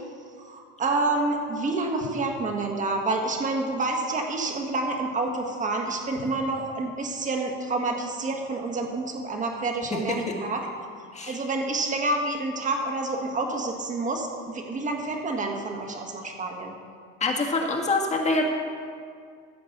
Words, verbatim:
Ähm, wie lange fährt man denn da? Weil ich meine, du weißt ja, ich und lange im Auto fahren, ich bin immer noch ein bisschen traumatisiert von unserem Umzug einmal quer durch Amerika. Also wenn ich länger wie einen Tag oder so im Auto sitzen muss, wie, wie lange fährt man denn von euch aus nach Spanien? Also von uns aus, wenn wir